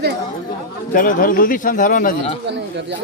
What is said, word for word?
चलो धरो दूधी सन धरो ना जी।